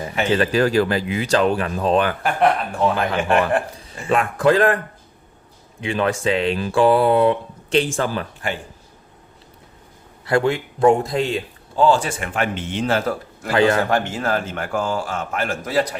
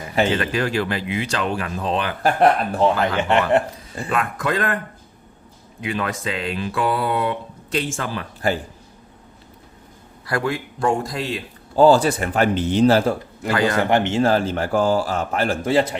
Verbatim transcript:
其實幾個叫咩宇宙銀河啊，銀河係銀河啊。嗱佢咧原來成個機芯啊係係會 rotate 嘅。哦，即係成塊面啊都令到成塊面啊連埋個啊擺輪都一齊